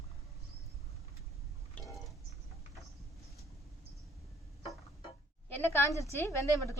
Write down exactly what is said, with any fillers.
எண்ணெய் காஞ்சிருச்சு, வெந்தயம் போட்டுக்கலாம்.